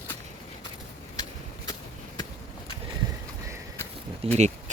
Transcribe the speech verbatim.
Tirik.